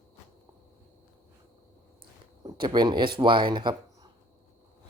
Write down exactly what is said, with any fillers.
จะเป็น เอส วาย นะครับ